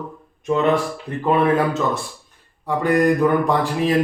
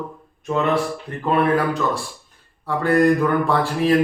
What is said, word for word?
ચોરસ, ત્રિકોણ અને લંબચોરસ આપણે ધોરણ પાંચની